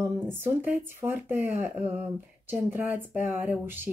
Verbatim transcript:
Sunteți foarte uh, centrați pe a reuși,